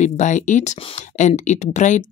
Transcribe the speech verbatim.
we buy it, and it bright